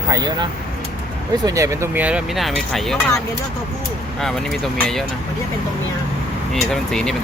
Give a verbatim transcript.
ไข่เยอะนะเฮ้ยส่วนใหญ่เป็นตัวเมียแล้วมีหน้ามีไข่เยอะเมื่อวานเป็นเลือกตัวผู้อ่าวันนี้มีตัวเมียเยอะนะวันนี้เป็นตัวเมียนี่ถ้าเป็นสีนี่เป็น